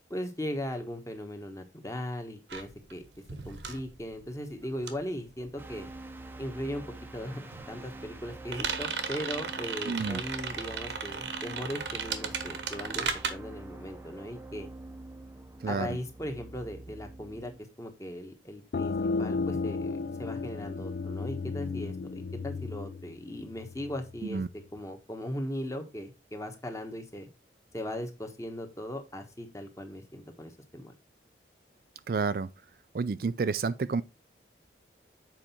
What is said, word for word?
pues llega algún fenómeno natural y que hace que que se complique. Entonces, digo, igual y siento que influye un poquito tantas películas que he visto, pero, eh, son, Mm. digamos que temores genuinos que que van despertando en el momento, ¿no? Y que a Claro. raíz, por ejemplo, de de la comida, que es como que el el principal, pues, eh, se va generando otro, ¿no? ¿Y qué tal si esto? ¿Y qué tal si lo otro? Y me sigo así, Mm. este, como como un hilo que que vas jalando y se se va descosiendo todo, así tal cual me siento con esos temores. Claro. Oye, qué interesante cómo